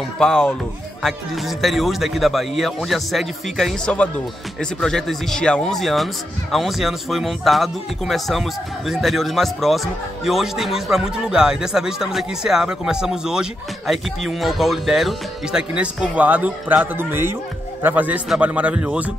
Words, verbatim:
São Paulo, aqui dos interiores daqui da Bahia, onde a sede fica em Salvador. Esse projeto existe há onze anos, há onze anos foi montado e começamos nos interiores mais próximos e hoje tem ido para muito lugar. E dessa vez estamos aqui em Ceabra, começamos hoje, a equipe um, ao qual eu lidero, está aqui nesse povoado, Prata do Meio, para fazer esse trabalho maravilhoso.